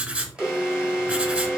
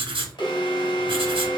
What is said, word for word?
(no speech)